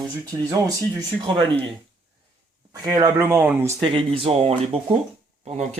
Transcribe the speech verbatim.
Nous utilisons aussi du sucre vanillé. Préalablement, nous stérilisons les bocaux pendant